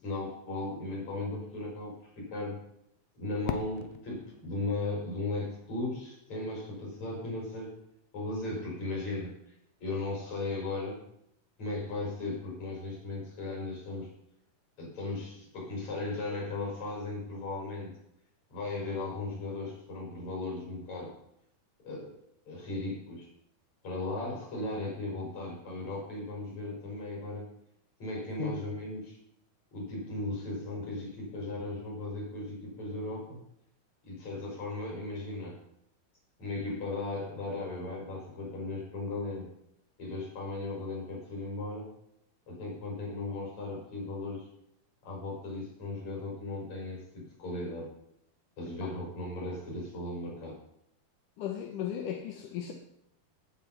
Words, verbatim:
senão pode eventualmente a postura acaba por ficar na mão tipo, de, uma, de um leque de clubes que tem mais capacidade financeira para fazer, porque imagina, eu não sei agora como é que vai ser, porque nós neste momento se calhar ainda estamos, estamos para começar a entrar naquela fase em que provavelmente vai haver alguns jogadores que foram por valores um bocado uh, ridículos para lá, se calhar é que voltar para a Europa e vamos ver também agora como é que é mais ou menos o tipo de negociação que as equipas árabes vão fazer com as equipas da Europa e de certa forma, imagina, uma equipa da, da Arábia vai dar cinquenta milhões para um Galeno e dois para amanhã o Galeno quer se ir embora, até que quanto é que não vão estar a pedir valores à volta disso para um jogador que não tem esse tipo de qualidade, estás a ver, ou que não merece ter esse valor no mercado. Mas, mas é que isso, isso